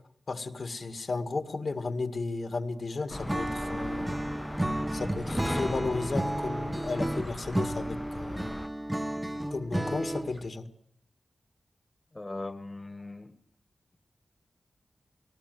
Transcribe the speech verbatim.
Parce que c'est c'est un gros problème. Ramener des, ramener des jeunes, ça peut être, euh, ça peut être très valorisable comme elle a fait Mercedes avec, euh, comme, comment il s'appelle déjà? Euh,